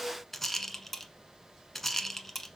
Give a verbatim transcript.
(no speech)